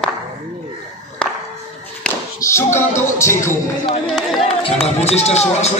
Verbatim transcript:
সুকান্ত ঝিঙ্কু খেলার পঁচিশটা সরাসরি